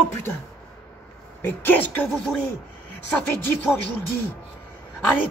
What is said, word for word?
Oh putain! Mais qu'est-ce que vous voulez? Ça fait dix fois que je vous le dis! Allez!